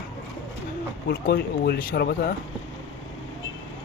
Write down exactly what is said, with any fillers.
والشربات